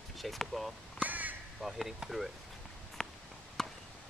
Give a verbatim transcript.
Shake the ball while hitting through it.